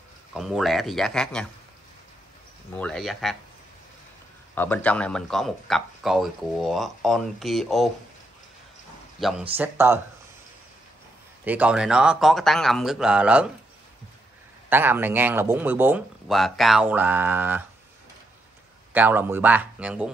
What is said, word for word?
Còn mua lẻ thì giá khác nha, mua lẻ giá khác. Ở bên trong này mình có một cặp còi của Onkyo dòng Setter. Thì còi này nó có cái tán âm rất là lớn. Tán âm này ngang là bốn mươi bốn và cao là cao là mười ba, ngang bốn